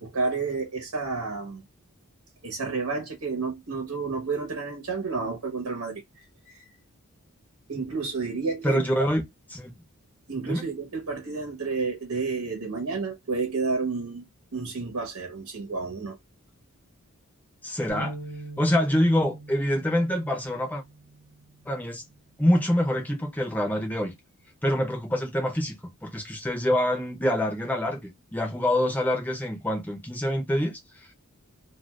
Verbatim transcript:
buscar eh, esa, esa revancha que no, no, tuvo, no pudieron tener en Champions, la va a buscar contra el Madrid. Incluso diría que... Pero yo hoy... Sí. Incluso diría que el partido entre, de, de mañana puede quedar un, un cinco a cero, un cinco a uno. ¿Será? O sea, yo digo, evidentemente el Barcelona para, para mí es mucho mejor equipo que el Real Madrid de hoy. Pero me preocupa es el tema físico, porque es que ustedes llevan de alargue en alargue y han jugado dos alargues en cuanto, en quince, veinte días.